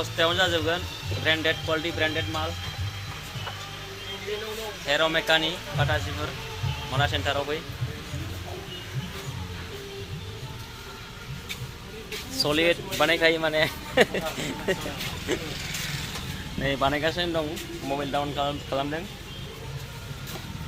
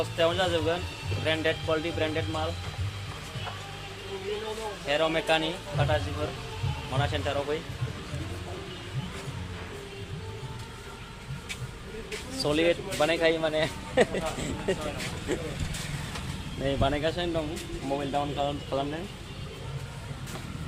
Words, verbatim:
सस्ते जाजोबगोन branded quality branded माल एरो मेकानि पाटासिफोर मना सेन्टाराव फै सलिड बानायखायो माने नै बानायगासिनो दं मबाइल डाउन खालामदों